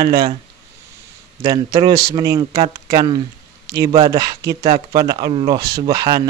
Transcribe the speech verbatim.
dan terus meningkatkan ibadah kita kepada Allah Subhanahu